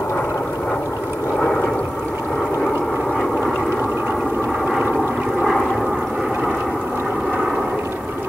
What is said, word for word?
(no speech)